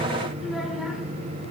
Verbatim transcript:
(no speech)